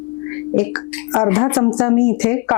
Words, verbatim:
एक अर्धा चमचा मी इथे